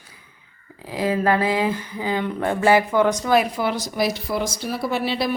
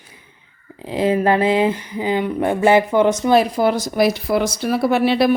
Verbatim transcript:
എന്താണ് black forest white forest white forest എന്നൊക്കെ പറഞ്ഞിട്ട്